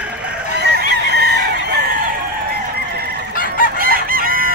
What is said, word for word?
(no speech)